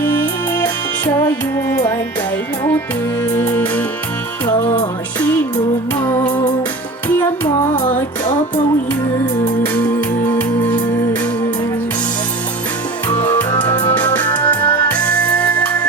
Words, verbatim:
cho dù anh chạy lâu tì có xí lù mô lia mò cho bao nhiêu